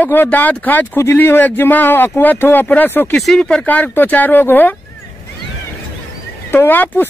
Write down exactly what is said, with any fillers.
हो, दांत खाज, खुजली हो, एक्जिमा हो, अकवत हो, अपरस हो, किसी भी प्रकार का त्वचा रोग हो तो आप उस